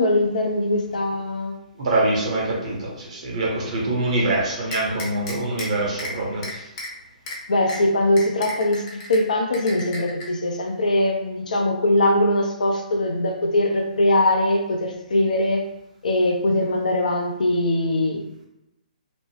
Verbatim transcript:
all'interno di questa... Bravissimo, hai capito. Sì, sì. Lui ha costruito un universo, neanche un mondo, un universo proprio. Beh sì, quando si tratta di scrittori fantasy mi sembra che ci sia sempre, diciamo, quell'angolo nascosto da, da poter creare, poter scrivere e poter mandare avanti